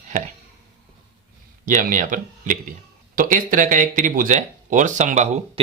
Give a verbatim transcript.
है, ये हमने यहाँ पर लिख दिया। तो इस तरह का एक त्रिभुज है और समबाहु